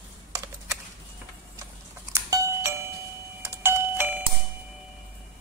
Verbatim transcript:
(no speech)